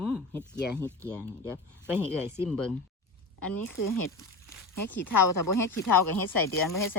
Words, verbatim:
อืมเห็ดเกียร์เห็ดเกียร์เดี๋ยวไปให้เอื่อยซิมเบิงอันนี้คือเห็ดเห็ดขี้เถ้าถ้าบ่เห็ดขี้เถ้ากับเห็ดใส่เดือนบ่เห็ดใส่